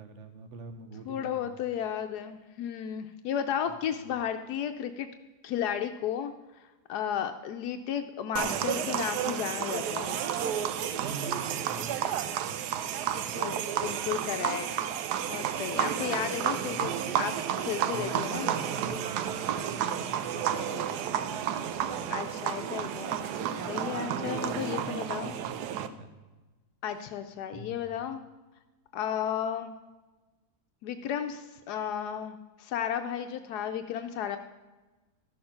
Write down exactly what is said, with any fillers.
लग रहा है, मेरे को लगा मैं भूल ही थोड़ा गया। बहुत तो याद है। हम्म ये बताओ, किस भारतीय क्रिकेट खिलाड़ी को आ, लीटे मास्टर के नाम से जाना जाता है? बिल्कुल करेक्ट। बहुत सही, आपको याद है ना क्योंकि आप खेलते रहते हो ना। अच्छा ऐसा क्या? सही है आंसर, मुझे ये तो बताओ। अच्छा अच्छा, ये बताओ। आ, विक्रम स- आ, साराभाई जो था, विक्रम सारा